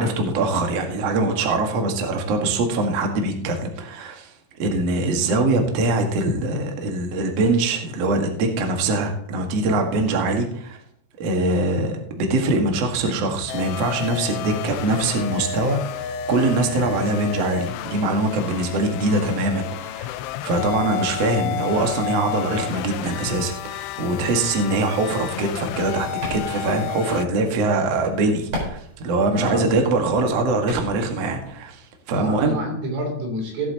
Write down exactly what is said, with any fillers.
عرفته متأخر يعني، دي حاجة ما كنتش أعرفها بس عرفتها بالصدفة من حد بيتكلم، إن الزاوية بتاعة ال- ال- البنش اللي هو الدكة نفسها لما تيجي تلعب بنج عالي آه، بتفرق من شخص لشخص. ما ينفعش نفس الدكة بنفس المستوى كل الناس تلعب عليها بنج عالي. دي معلومة كانت بالنسبة لي جديدة تماما. فطبعا أنا مش فاهم، هو أصلا هي عضلة رخمة جدا أساسا، وتحس إن هي حفرة في كتفك كده تحت الكتف، فاهم؟ حفرة يتلعب فيها بيلي اللي هو مش عايزة تكبر خالص، عضلة رخمة رخمة يعني. انا فالمهم عندي برضه مشكله